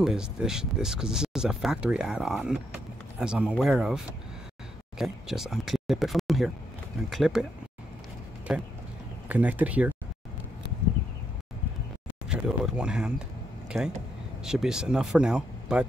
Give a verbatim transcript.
is this, this because this is a factory add-on, as I'm aware of. Okay, just unclip it from here, unclip it. Okay, connect it here. Try to do it with one hand. Okay, should be enough for now, but